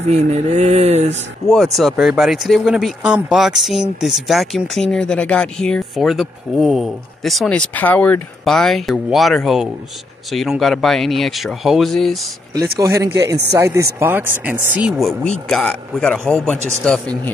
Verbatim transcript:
It is. What's up, everybody? Today we're going to be unboxing this vacuum cleaner that I got here for the pool. This one is powered by your water hose, so you don't got to buy any extra hoses. But let's go ahead and get inside this box and see what we got. We got a whole bunch of stuff in here.